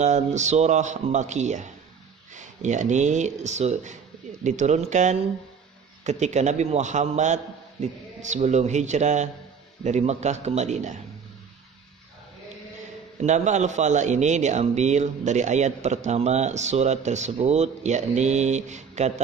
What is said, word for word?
surah Makkiyah, yakni diturunkan ketika Nabi Muhammad sebelum hijrah dari Mekah ke Madinah. Nama Al-Falaq ini diambil dari ayat pertama surat tersebut, yakni kata